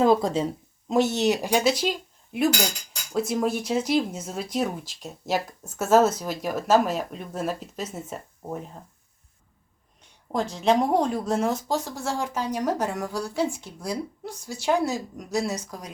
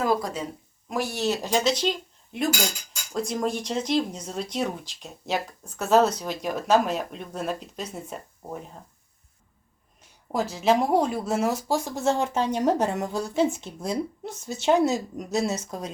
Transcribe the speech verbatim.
Крок один. Мої глядачі люблять оці мої чарівні золоті ручки, як сказала сьогодні одна моя улюблена підписниця Ольга. Отже, для мого улюбленого способу загортання ми беремо велетенський блин, ну, звичайною блинною сковорідкою.